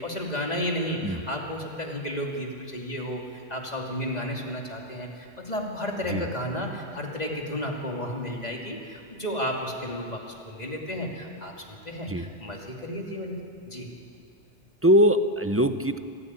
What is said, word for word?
और सिर्फ़ गाना ही नहीं, हुँ, आपको हो सकता है कहीं के लोकगीत भी चाहिए हो, आप साउथ इंडियन गाने सुनना चाहते हैं, मतलब आपको हर तरह का जी, गाना, हर तरह की धुन आपको वहाँ मिल जाएगी, जो आप उसके अनुरूप आप उसको ले लेते हैं, आप सुनते हैं, जी। मज़े करिए जीवन के। जी। तो लोकगीत